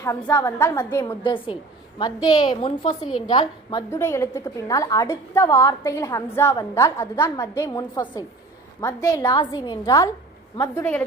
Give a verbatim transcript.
Hamza வந்தால் மத்தே முத்தசில். மத்தே முன்ஃபசில் என்றால் மத்துடைய எழுத்துக்கு பின்னால் அடுத்த வார்த்தையில் ஹம்சா வந்தால் அதுதான் மத்தே முன்ஃபசில். மத்தே லாசிம் என்றால் மத்துடைய